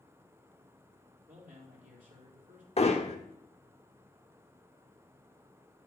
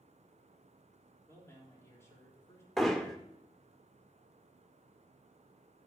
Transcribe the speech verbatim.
Well, now, my dear sir, the first